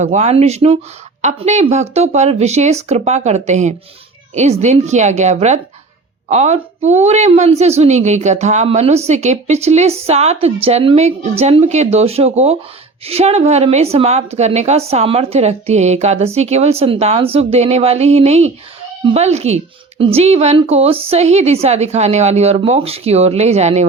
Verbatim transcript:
भगवान विष्णु अपने भक्तों पर विशेष कृपा करते हैं। इस दिन किया गया व्रत और पूरे मन से सुनी गई कथा मनुष्य के पिछले सात जन्म जन्म के दोषों को क्षण भर में समाप्त करने का सामर्थ्य रखती है। एकादशी केवल संतान सुख देने वाली ही नहीं, बल्कि जीवन को सही दिशा दिखाने वाली और मोक्ष की ओर ले जाने वाली